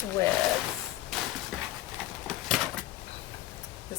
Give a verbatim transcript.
with the